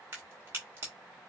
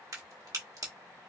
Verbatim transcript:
(no speech)